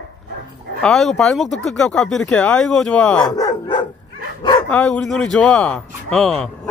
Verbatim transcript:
아이고 발목도 끝까지 이렇게. 아이고 좋아. 아이 우리 눈이 좋아. 어.